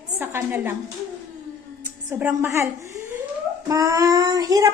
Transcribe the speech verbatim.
Saka na lang. Sobrang mahal. Mahirap